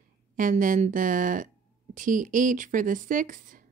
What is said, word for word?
And then the T H for the sixth